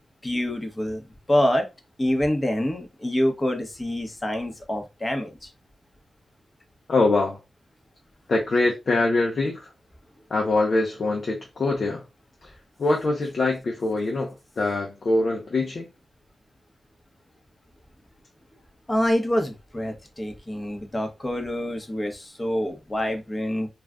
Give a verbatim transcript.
Beautiful. But even then, you could see signs of damage. Oh wow, the Great Barrier Reef. I've always wanted to go there. What was it like before, you know, the coral bleaching? Ah, it was breathtaking. The colors were so vibrant,